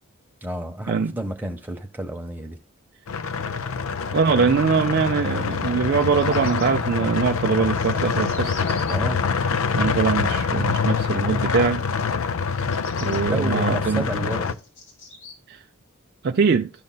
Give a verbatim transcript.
اه، أح- يعني افضل مكان في الحته الاولانيه دي. اه لان انا يعني اللي بيقعد ورا طبعا انت عارف ان نوع الطلبه اللي بتقعد في اخر الفصل، اه. انا طبعا مش مش نفس المود بتاعي لا، ومع في ومنافسات ال... على الورق. اكيد